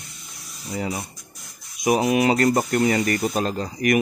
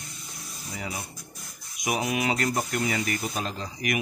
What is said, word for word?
Ayan o. So ang maging vacuum niyan dito talaga yung